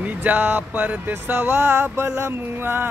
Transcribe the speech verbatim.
निजा परदेसवा बलमुआ।